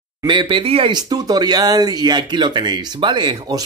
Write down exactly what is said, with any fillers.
Me pedíais tutorial y aquí lo tenéis, ¿vale? Os